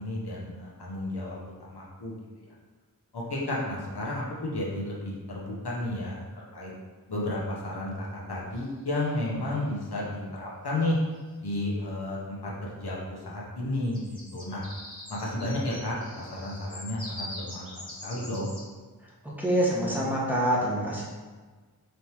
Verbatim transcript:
dan, eee, tanggung jawab utamaku gitu ya. Oke Kak, nah sekarang aku tuh jadi lebih terbuka nih ya terkait beberapa saran Kakak tadi yang memang bisa diterapkan nih di, eee, tempat kerjaku saat ini gitu. Nah, makasih banyak ya Kak atas saran-sarannya sangat bermanfaat sekali loh. Oke, sama-sama Kak, terima kasih